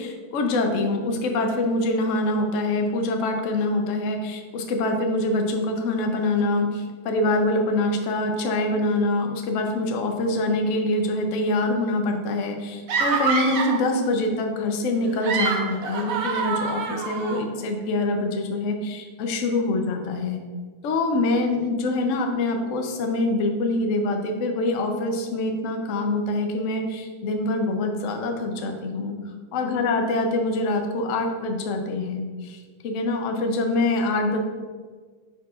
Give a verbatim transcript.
उठ जाती हूँ। उसके बाद फिर मुझे नहाना होता है, पूजा पाठ करना होता है, उसके बाद फिर मुझे बच्चों का खाना बनाना, परिवार वालों का नाश्ता, चाय बनाना, उसके बाद फिर मुझे ऑफ़िस जाने के लिए जो है तैयार होना पड़ता है। तो कहीं न कहीं मुझे दस बजे तक घर से निकल जाना होता है, क्योंकि मेरा जो ऑफ़िस है वो एक से ग्यारह बजे जो है अ, शुरू हो जाता है। तो मैं जो है ना अपने आप को समय बिल्कुल नहीं दे पाती, फिर वही ऑफ़िस में इतना काम होता है कि मैं दिन भर बहुत ज़्यादा थक जाती हूँ और घर आते-आते मुझे रात को आठ बज जाते हैं, ठीक है ना? और फिर जब मैं आठ बज